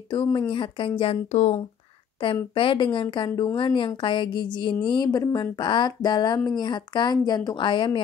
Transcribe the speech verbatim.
itu menyehatkan jantung. Tempe dengan kandungan yang kaya gizi ini bermanfaat dalam menyehatkan jantung ayam ya.